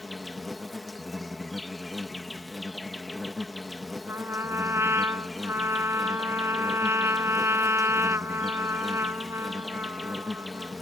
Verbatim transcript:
(no speech)